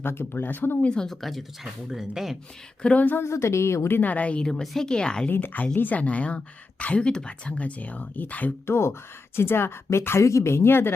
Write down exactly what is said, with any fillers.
밖에 몰라. 손흥민 선수까지도 잘 모르는데 그런 선수들이 우리나라의 이름을 세계에 알리, 알리잖아요. 다육이도 마찬가지예요. 이 다육도 진짜 다육이 매니아들